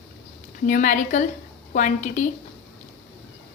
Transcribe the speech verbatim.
numerical quantity